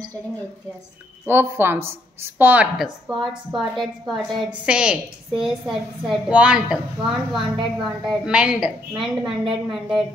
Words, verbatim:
Studying eighth class. Verb forms. Spot. Spot, spotted, spotted. Say. Say, said, said. Want. Want, wanted, wanted. Mend. Mend, mended, mended.